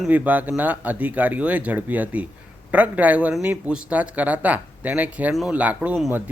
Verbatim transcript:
વિભાગના અધિકારીઓએ ઝડપી હતી. ટ્રક ડ્રાઈવરની પૂછતાછ કરાતા તેણે ખેરનું લાકડું મધ્ય